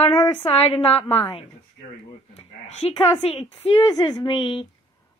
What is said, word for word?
on her side and not mine. She constantly accuses me